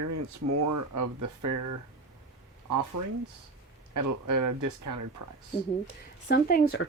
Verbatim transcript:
experience more of the fair offerings at a, at a discounted price. Mm-hmm. Some things are